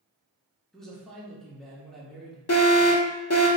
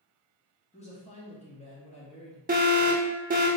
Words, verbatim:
He was a fine-looking man when I married him.